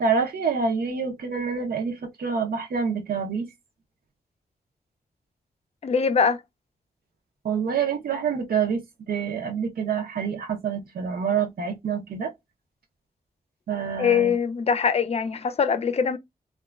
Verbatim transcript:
تعرفي يا يويو كده ان انا بقالي فترة بحلم بكوابيس. ليه بقى؟ والله يا بنتي بحلم بكوابيس ب- قبل كده حريق حصلت في العمارة بتاعتنا وكده. ف إيه ده حق يعني حصل قبل كده؟